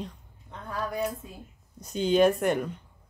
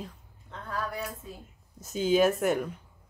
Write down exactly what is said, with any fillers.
Ajá, vean, sí. Sí, es él.